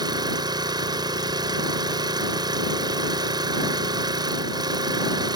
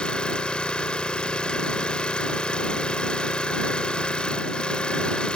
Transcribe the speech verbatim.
(no speech)